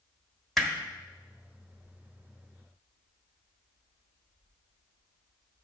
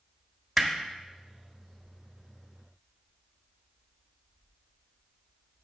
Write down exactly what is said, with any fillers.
(no speech)